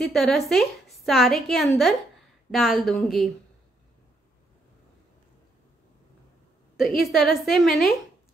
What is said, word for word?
इसी तरह से सारे के अंदर डाल दूंगी। तो इस तरह से मैंने